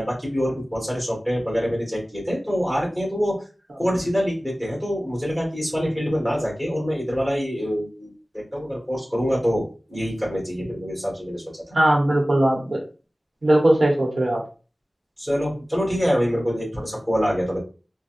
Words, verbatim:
बाकी भी और बहुत सारे सॉफ्टवेयर वगैरह मैंने चेक किए थे तो आ रखे हैं, तो वो कोड सीधा लिख देते हैं। तो मुझे लगा कि इस वाले फील्ड में ना जाके और मैं इधर वाला ही देखता हूँ, अगर कोर्स करूंगा तो यही करने चाहिए फिर मेरे हिसाब से, मैंने सोचा था। हाँ बिल्कुल, आप बिल्कुल सही सोच रहे हो आप। चलो चलो ठीक है यार भाई, मेरे को एक थोड़ा सा कॉल आ गया, थोड़ा